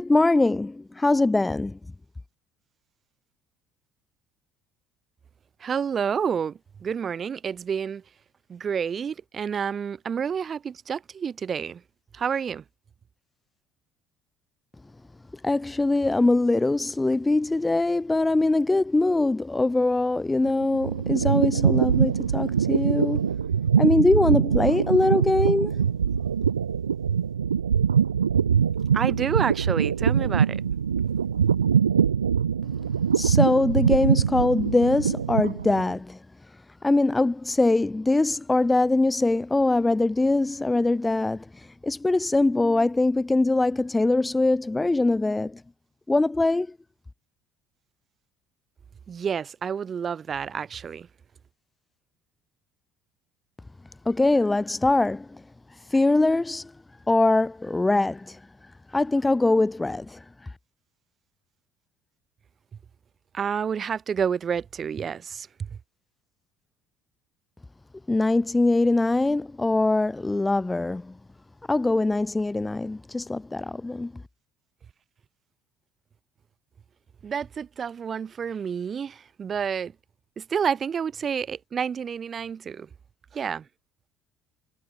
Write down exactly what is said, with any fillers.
Morning. How's it been? Hello. Good morning. It's been great and um I'm really happy to talk to you today. How are you? Actually, I'm a little sleepy today, but I'm in a good mood overall. You know, it's always so lovely to talk to you. I mean, do you want to play a little game? I do actually. Tell me about it. So, the game is called This or That. I mean, I would say this or that, and you say, oh, I rather this, I rather that. It's pretty simple. I think we can do like a Taylor Swift version of it. Wanna play? Yes, I would love that actually. Okay, let's start. Fearless or red? I think I'll go with red. I would have to go with red too, yes. nineteen eighty-nine or Lover? I'll go with nineteen eighty-nine. Just love that album. That's a tough one for me, but still I think I would say nineteen eighty-nine too. Yeah.